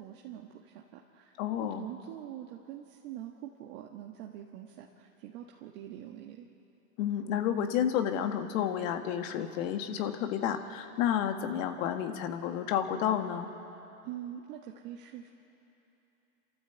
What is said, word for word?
我是能补上的。不同哦，作物的根系呢互补，能降低风险，提高土地利用率。嗯，那如果间作的两种作物呀，对水肥需求特别大，那怎么样管理才能够都照顾到呢？嗯，那就可以试试